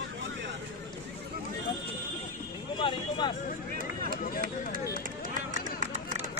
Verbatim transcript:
Ingomar, Ingomar.